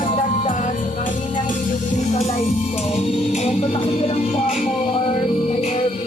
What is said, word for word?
dagdag, kanina yung sa live ko. Ayan, kontakin nyo lang po ako or kay Irby